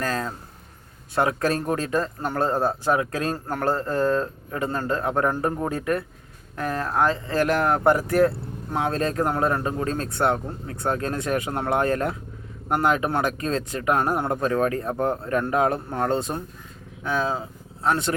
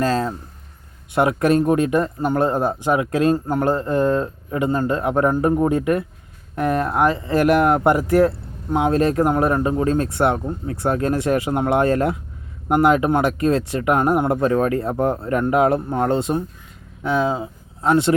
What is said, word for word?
പിന്നെ ശർക്കരയും കൂടിയിട്ട് നമ്മൾ അതാ ശർക്കരയും നമ്മൾ ഇടുന്നുണ്ട്. അപ്പോൾ രണ്ടും കൂടിയിട്ട് ആ ഇല പരത്തിയ മാവിലേക്ക് നമ്മൾ രണ്ടും കൂടി മിക്സ് ആക്കും. മിക്സ് ആക്കിയതിന് ശേഷം നമ്മൾ ആ ഇല നന്നായിട്ട് മടക്കി വെച്ചിട്ടാണ് നമ്മുടെ പരിപാടി. അപ്പോൾ രണ്ടാളും മാളൂസും അനുസരിച്ച്